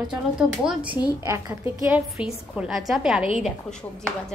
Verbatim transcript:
চলো তো বলছি এক হাতে কি আর ফ্রিজ খোলা যাবে? আর এই দেখো সবজি বাজার